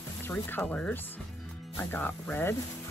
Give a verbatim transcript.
three colors. I got red,